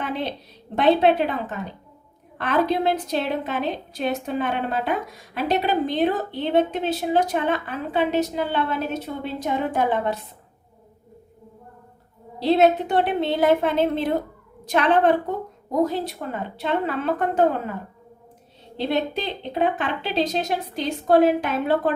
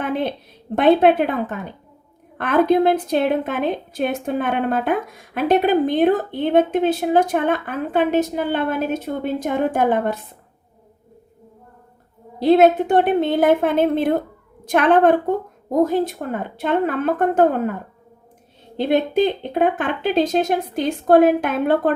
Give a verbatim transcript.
కానీ భయపెట్టడం కానీ ఆర్గ్యుమెంట్స్ చేయడం కానీ చేస్తున్నారనమాట. అంటే ఇక్కడ మీరు ఈ వ్యక్తి విషయంలో చాలా అన్కండిషనల్ లవ్ అనేది చూపించారు ద లవర్స్. ఈ వ్యక్తితోటి మీ లైఫ్ అని మీరు చాలా వరకు ఊహించుకున్నారు, చాలా నమ్మకంతో ఉన్నారు. ఈ వ్యక్తి ఇక్కడ కరెక్ట్ డిసిషన్స్ తీసుకోలేని టైంలో కూడా